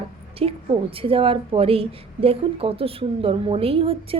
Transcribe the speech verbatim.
ঠিক পৌঁছে যাওয়ার পরেই দেখুন কত সুন্দর, মনেই হচ্ছে